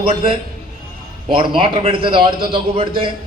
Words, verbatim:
పెడితే వాడు మోటార్ పెడితే వాడితో తక్కువ పెడితే